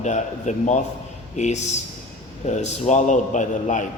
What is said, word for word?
The, the moth is uh, swallowed by the light.